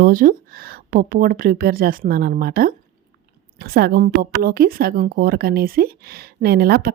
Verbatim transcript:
రోజు పప్పు కూడా ప్రిపేర్ చేస్తున్నాను అనమాట. సగం పప్పులోకి సగం కూరకు అనేసి నేను ఇలా